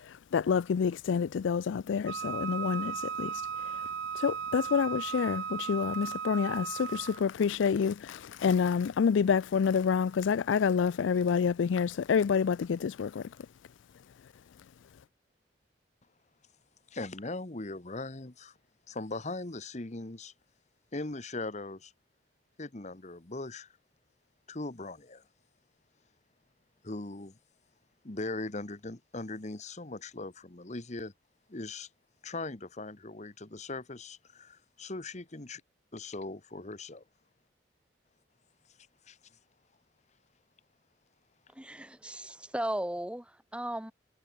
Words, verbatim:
that love can be extended to those out there. So in the oneness, at least. So that's what I would share with you, uh, Mister Brony. I super, super appreciate you. And um, I'm going to be back for another round because I, I got love for everybody up in here. So everybody about to get this work right quick. And now we arrive from behind the scenes, in the shadows, hidden under a bush, to Abronia, who, buried under, underneath so much love from Malikia, is trying to find her way to the surface so she can choose the soul for herself. So, um,